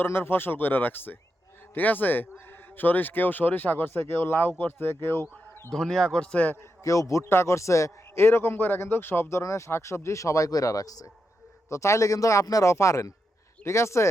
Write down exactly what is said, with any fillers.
ধরনের ফসল করে রাখছে, ঠিক আছে। সরিষ কেউ সরিষা করছে, কেউ লাউ করছে, কেউ ধনিয়া করছে, কেউ ভুট্টা করছে, এরকম করে কিন্তু সব ধরনের শাকসবজি সবাই করে রাখছে। তো চাইলে কিন্তু আপনারাও পারেন, ঠিক আছে।